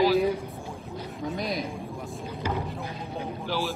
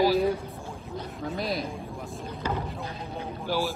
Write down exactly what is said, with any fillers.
My man. So